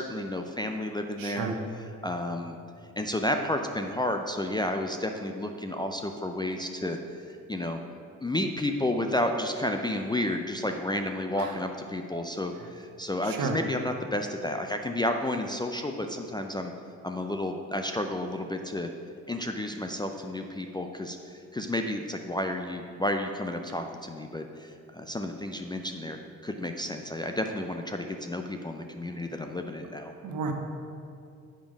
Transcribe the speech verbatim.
certainly no family living there. Sure. Um, and so that part's been hard. So yeah, I was definitely looking also for ways to, you know, meet people without just kind of being weird, just like randomly walking up to people. So, so I, cause maybe Sure. I'm not the best at that. Like I can be outgoing and social, but sometimes I'm, I'm a little, I struggle a little bit to introduce myself to new people. Cause, cause maybe it's like, why are you, why are you coming up talking to me? But uh, some of the things you mentioned there could make sense. I, I definitely want to try to get to know people in the community that I'm living in now. Right.